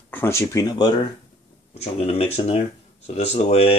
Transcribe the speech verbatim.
crunchy peanut butter, which I'm going to mix in there. So this is the way